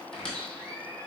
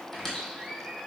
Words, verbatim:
(no speech)